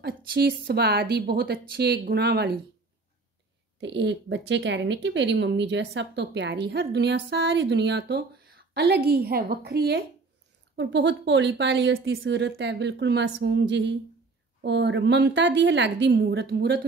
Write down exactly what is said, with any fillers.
अच्छी सुभाਅ दी, बहुत अच्छे गुणां वाली। तो एक बच्चे कह रहे हैं कि मेरी मम्मी जो है सब तो प्यारी, हर दुनिया सारी दुनिया तो अलग ही है, वखरी है, और बहुत भोली भाली उसकी सूरत है, बिल्कुल मासूम जी। और ममता दी है लगदी मूरत मूरत